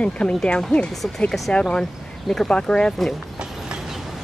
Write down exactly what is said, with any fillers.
And coming down here, this will take us out on Knickerbocker Avenue.